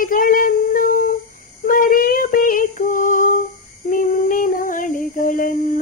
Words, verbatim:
ಮರೆಯಬೇಕು ನಿನ್ನೆ ನಾಳೆಗಳನ್ನು